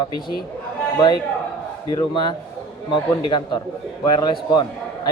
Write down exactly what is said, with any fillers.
P C baik di rumah maupun di kantor. Wireless phone.